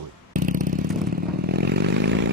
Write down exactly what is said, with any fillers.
(no speech)